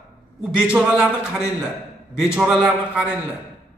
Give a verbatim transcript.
U bechoralarni qaranglar. Bechoralarni qaranglar.